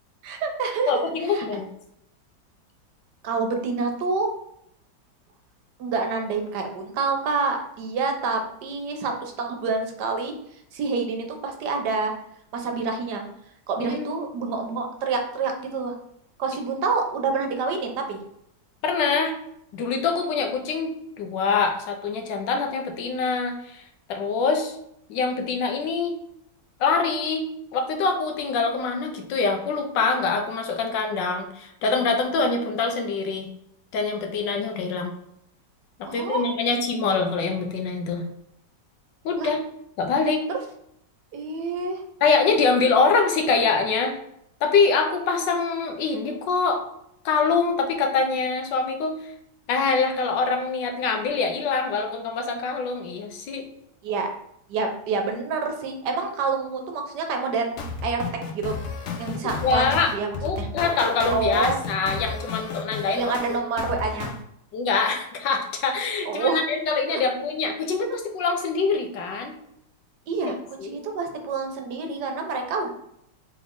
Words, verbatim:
Kalau betina gimana? Kalau betina tuh nggak nandain kayak untal Kak. Dia tapi satu setengah bulan sekali si Hayden itu pasti ada masa birahinya. Kok birahi tuh bengok-bengok teriak-teriak gitu. Kalau si buntal udah pernah dikawinin tapi? Pernah. Dulu itu aku punya kucing dua, satunya jantan, satunya betina. Terus yang betina ini lari. Waktu itu aku tinggal kemana gitu ya, aku lupa, nggak aku masukkan kandang. Datang-datang tuh hanya buntal sendiri, dan yang betinanya udah hilang. Waktu itu Oh, namanya Cimol kalau yang betina itu. Udah, nggak balik. terus eh Kayaknya diambil orang sih kayaknya. Tapi aku pasang ini kok kalung, tapi katanya suamiku, alah kalau orang niat ngambil ya hilang walaupun kamu pasang kalung. Iya sih. ya ya ya bener sih. Emang kalungmu tuh maksudnya kayak modern AirTag gitu yang bisa ngelacak Wah, dia maksudnya. bukan kalau kalung Oh, biasa yang cuma untuk nandain. yang ada nomor W A-nya. Enggak, enggak ada. Cuma Oh, nandain kalau ini ada yang punya. Kucing kan pasti pulang sendiri kan? iya, Iya kucing sih. itu pasti pulang sendiri karena mereka